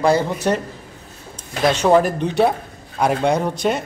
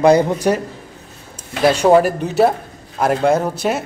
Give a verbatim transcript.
বাইয়ের হচ্ছে দেড়শো ওয়াটের দুইটা, আরেক বাইয়ের হচ্ছে